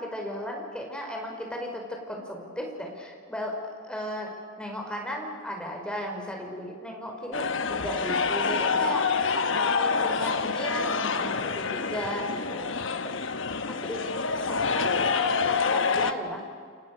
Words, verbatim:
Kita jalan kayaknya emang kita dituntut konsumtif deh. Bel eee, nengok kanan ada aja yang bisa dibeli, nengok kiri juga dibeli, kayaknya mau punya ini harus beli juga gitu. Tapi sebenarnya ya